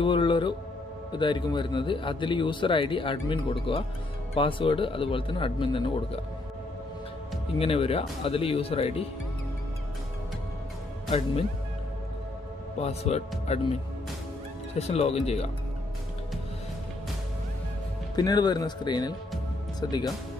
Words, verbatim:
ഇതുപോലുള്ളൊരു ഇതായിരിക്കും വരുന്നത്. അതിൽ യൂസർ ഐ ഡി അഡ്മിൻ കൊടുക്കുക, പാസ്വേഡ് അതുപോലെ തന്നെ അഡ്മിൻ തന്നെ കൊടുക്കുക. ഇങ്ങനെ വരിക. അതിൽ user I D admin, password admin, ശേഷം ലോഗിൻ ചെയ്യുക. പിന്നീട് വരുന്ന സ്ക്രീനിൽ ശ്രദ്ധിക്കുക,